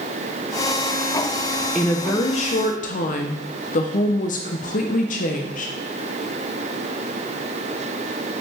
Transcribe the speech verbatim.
In a very short time, the home was completely changed.